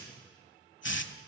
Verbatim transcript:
(no speech)